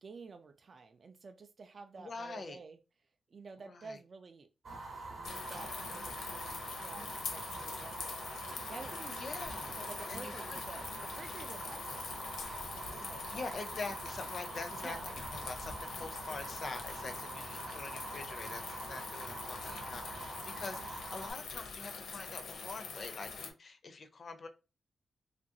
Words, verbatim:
gain over time, and so just to have that right Right. away, you know, that does Right. really make that yeah, that can be adjusted. Now you can use it Yeah, for, like, a and you burger could pizza, a refrigerator magnet. Perfect. Yeah, exactly, something like that, exactly what I'm talking about, something postcard size that could be put on your refrigerator, that's exactly what I'm talking about. Because a lot of times you have to find out the hard way, like, you if your car breaks